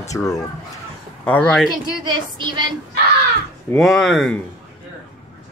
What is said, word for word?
Through. All right. You can do this, Steven. Ah! One.